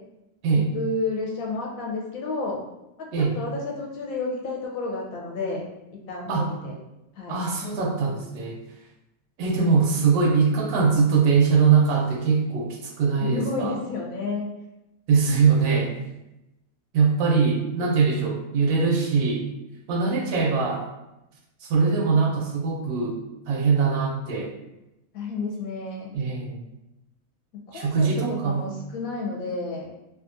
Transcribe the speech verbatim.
行ええ、く列車もあったんですけど、ま、ちょっとええ。私は途中で寄りたいところがあったので、一旦降りあ、て、はい。あ、そうだったんですね。え、でも、すごい、みっかかんずっと電車の中って結構きつくないですすごいですか？よね。ですよね。やっぱり、なんて言うんでしょう。揺れるし、まあ、慣れちゃえば、それでもなんかすごく大変だなって。大変ですね。ええ、食事コンセントとかもとかも少ないので、